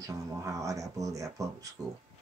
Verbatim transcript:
Tell them how I got bullied at public school.